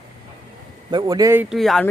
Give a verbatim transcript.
ভাই ওটাই তুই আর্মি